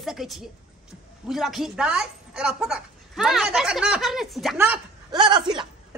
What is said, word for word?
सकै छी बुझला खी दाई एकरा पकड़ बना दे ना जन्नत ला रसीला